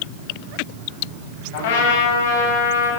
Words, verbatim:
(no speech)